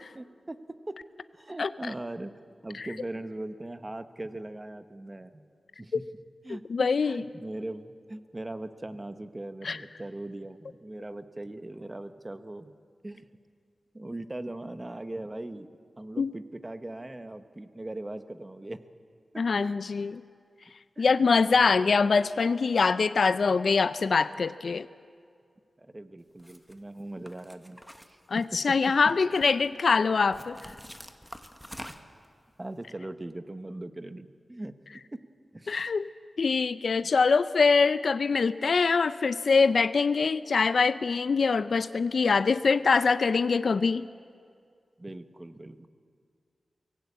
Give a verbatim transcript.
और अब के पेरेंट्स बोलते हैं हाथ कैसे लगाया तुमने? वही। मेरे मेरा बच्चा नाजुक है, मेरा बच्चा रो दिया, मेरा बच्चा ये, मेरा बच्चा वो। उल्टा जमाना आ गया भाई। हम लोग पिट पिटा के आए हैं, अब पीटने का रिवाज खत्म हो गया। हाँ जी यार, मजा आ गया, बचपन की यादें ताजा हो गई आपसे बात करके। अरे बिल्कुल बिल्कुल, मैं हूँ मजेदार आदमी। अच्छा, यहाँ भी क्रेडिट खा लो आप। अच्छा चलो ठीक है, तुम मत दो क्रेडिट। ठीक है, चलो फिर कभी मिलते हैं और फिर से बैठेंगे, चाय वाय पियेंगे और बचपन की यादें फिर ताजा करेंगे कभी। बिल्कुल बिल्कुल।